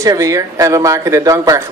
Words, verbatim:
is er weer en we maken er dankbaar